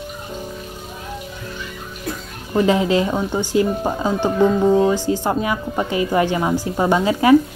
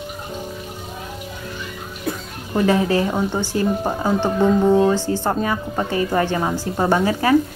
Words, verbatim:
Udah deh, untuk simple, untuk bumbu sisopnya aku pakai itu aja mam, simple banget kan.